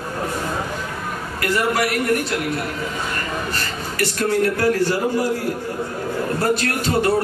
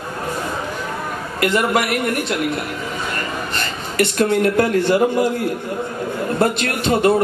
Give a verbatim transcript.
जरब इंज नहीं चली ना, इस कमीने पहली जरब मारी, बच्ची उठो दौड़